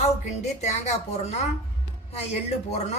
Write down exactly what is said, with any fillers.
மாவு கிண்டி தேங்காய் போடணும், எள்ளு போடணும்.